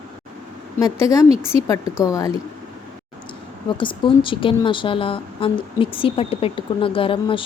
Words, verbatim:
మెత్తగా మిక్సీ పట్టుకోవాలి. ఒక స్పూన్ చికెన్ మసాలా, అందు మిక్సీ పట్టి పెట్టుకున్న గరం మసాలా,